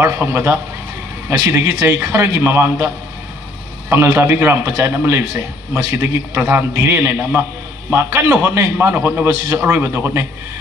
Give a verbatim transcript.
फमगदा असिदगी चै खरगी ममांगदा पंगलताबी ग्राम पंचायत अम लेबसे मसिदगी प्रधान धीरे नेना मा मा कन्न होने मान होने बसिस अरोइबद होने